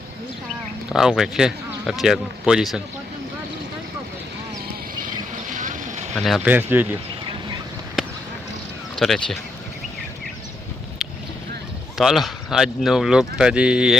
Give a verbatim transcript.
આવું કંઈક છે અત્યારનું પોઝિશન. અને આ ભેંસ જોઈ લો તરે છે. તો હાલો આજનો વ્લોગ તો હજી